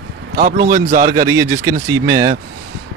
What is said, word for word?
आप लोगों का इंतज़ार कर रही है, जिसके नसीब में है